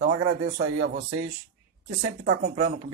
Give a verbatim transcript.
Então agradeço aí a vocês que sempre estão comprando comigo.